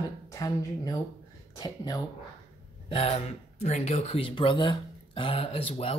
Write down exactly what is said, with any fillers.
Tanjiro, nope, Te nope. Um, Rengoku's brother uh, as well.